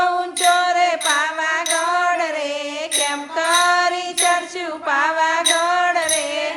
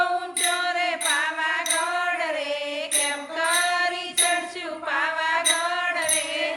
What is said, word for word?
ઊંચો રે પાવાગઢ રે કેમ કરી ચડશું પાવાગઢ રે